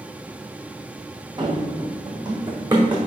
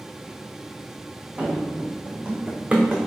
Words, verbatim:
(no speech)